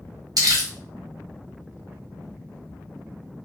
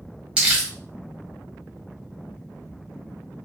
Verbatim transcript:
(no speech)